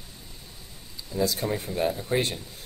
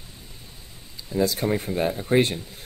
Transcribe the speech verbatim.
And that's coming from that equation.